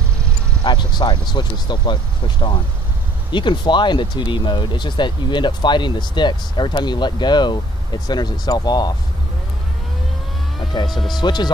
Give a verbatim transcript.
Actually, sorry, the switch was still pushed on. You can fly into two D mode. It's just that you end up fighting the sticks. Every time you let go, it centers itself off. Okay, so the switch is